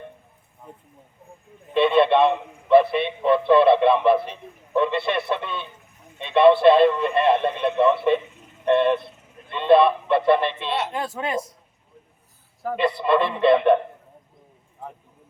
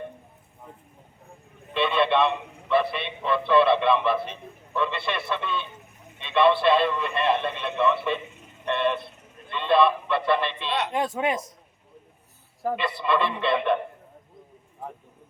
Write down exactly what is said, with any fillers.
देविया गांव वासी और चौरा ग्राम वासी और विशेष सभी गांव से आए हुए हैं, अलग अलग गांव से जिला बचाने की इस मुहिम के अंदर